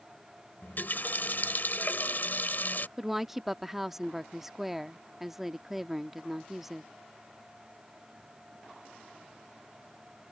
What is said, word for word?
But why keep up a house in Berkeley Square, as Lady Clavering did not use it?